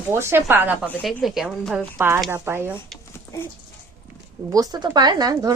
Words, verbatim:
বসে পা দাপাবে, দেখবে কেমন ভাবে পা দাপায়। বসতে তো পারে না।